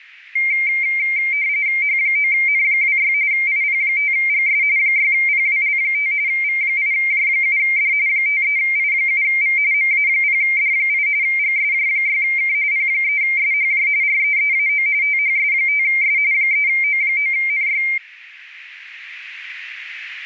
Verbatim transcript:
(no speech)